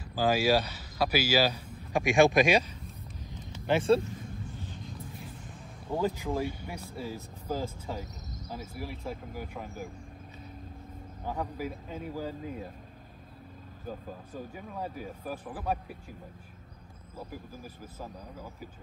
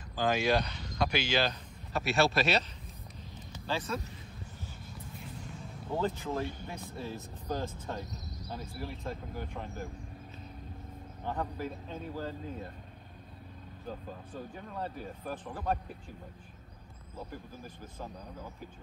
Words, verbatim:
My uh, happy, uh, happy helper here, Nathan. Literally, this is first take, and it's the only take I'm going to try and do. I haven't been anywhere near so far. So the general idea, first of all, I've got my pitching wedge. A lot of people have done this with sand, I've got my pitching wedge.